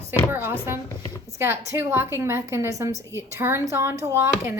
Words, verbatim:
Super awesome. It's got two locking mechanisms. It turns on to lock and